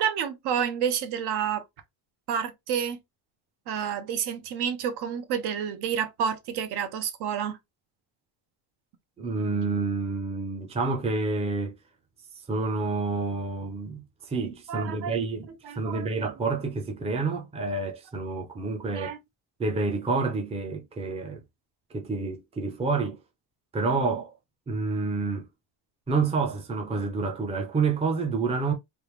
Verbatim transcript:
Parlami un po' invece della parte, uhm, dei sentimenti o comunque del dei rapporti che hai creato a scuola. Mhmm, diciamo che sono mhmm, sì, ci sono dei bei ci sono dei bei rapporti che si creano, ehm, ci sono comunque dei bei ricordi che che che ti tiri fuori, però, mhmm, non so se sono cose durature. Alcune cose durano,